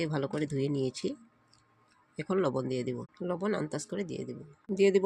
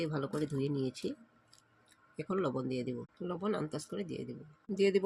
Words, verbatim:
ভালো করে ধুয়ে নিয়েছি। এখন লবণ দিয়ে দিব, লবণ আন্দাজ করে দিয়ে দিব দিয়ে দিব